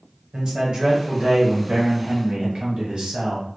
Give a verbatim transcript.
Since that dreadful day when Baron Henry had come to his cell